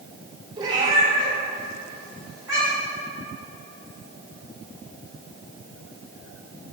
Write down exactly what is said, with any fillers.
(no speech)